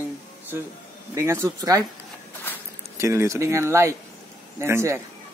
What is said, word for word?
dengan subscribe channel YouTube, dengan like dan, dan share.